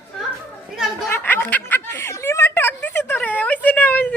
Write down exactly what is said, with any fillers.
lima টক দিছে তোরে হইছে না